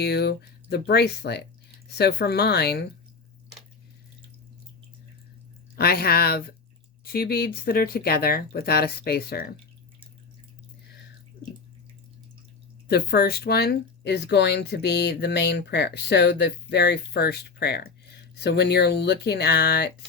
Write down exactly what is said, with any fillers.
you the bracelet. So for mine, I have two beads that are together without a spacer. The first one is going to be the main prayer. So the very first prayer. So when you're looking at